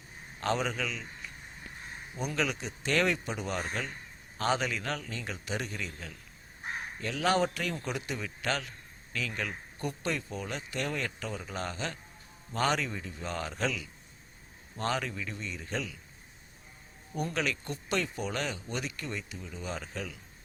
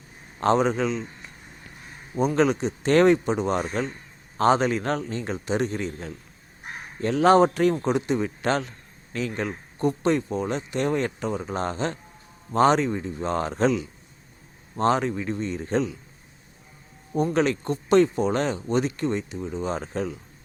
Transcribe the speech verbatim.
அவர்கள் உங்களுக்கு தேவைப்படுவார்கள். ஆதலினால் நீங்கள் தருகிறீர்கள். எல்லாவற்றையும் கொடுத்து விட்டால் நீங்கள் குப்பை போல தேவையற்றவர்களாக மாறிவிடுவார்கள் மாறிவிடுவீர்கள். உங்களை குப்பை போல ஒதுக்கி வைத்து விடுவார்கள்.